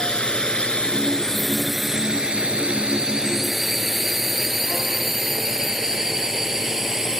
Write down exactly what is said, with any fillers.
(no speech)